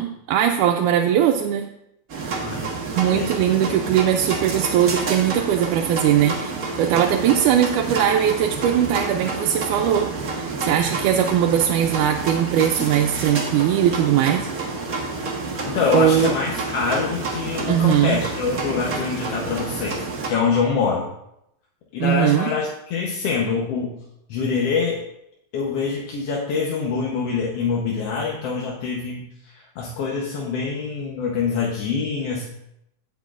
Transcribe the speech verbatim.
Ai, falam que é maravilhoso, né? Muito lindo, que o clima é super gostoso, que tem muita coisa pra fazer, né? Eu tava até pensando em ficar por lá e eu ia até te perguntar, ainda bem que você falou. Você acha que as acomodações lá tem um preço mais tranquilo e tudo mais? Então, eu acho que é mais caro do que no Campeche, que é outro lugar que eu vou indicar pra vocês, que é onde eu moro. E na verdade, uhum. na verdade, crescendo, o Jurerê, eu vejo que já teve um bom imobiliário, então já teve, as coisas são bem organizadinhas,